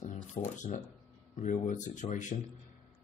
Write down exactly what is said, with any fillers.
Unfortunate real world situation.